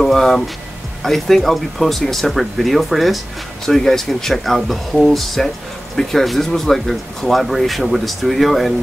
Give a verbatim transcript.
So um, I think I'll be posting a separate video for this so you guys can check out the whole set, because this was like a collaboration with the studio, and